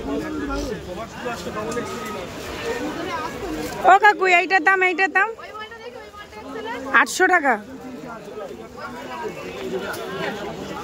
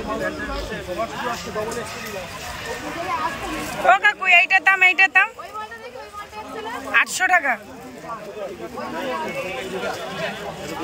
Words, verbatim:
ও কাকু এইটার দাম এইটার দাম আটশো টাকা।